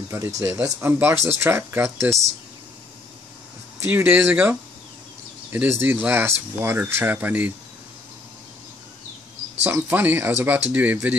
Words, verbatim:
Buddy today. Let's unbox this trap. Got this a few days ago. It is the last water trap I need. Something funny, I was about to do a video